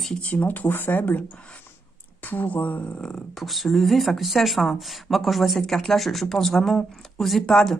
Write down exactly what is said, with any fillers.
effectivement trop faible pour euh, pour se lever. Enfin, que sais-je. Enfin, moi, quand je vois cette carte-là, je, je pense vraiment aux EHPAD.